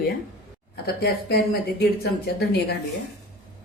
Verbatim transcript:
आता त्याच पॅन मध्ये दीड चमचा धने घालूया.